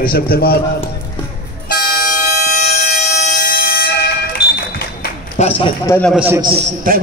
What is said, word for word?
Результат basket by number six.